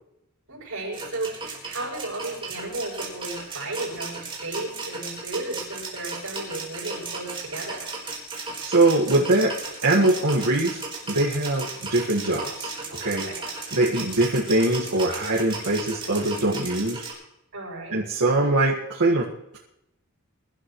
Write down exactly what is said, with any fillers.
Okay, so how do all these animals avoid fighting over space and food since there are so many living close together? So with that, animals on reefs, they have different jobs. Okay, they eat different things or hide in places others don't use, All right. and some like cleaner